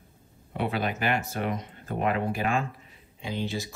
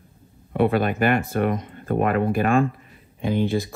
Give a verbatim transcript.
over like that so the water won't get on. And you just